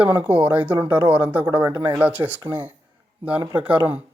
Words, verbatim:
మనకు రైతులు ఉంటారో వారంతా కూడా వెంటనే ఇలా చేసుకుని దాని ప్రకారం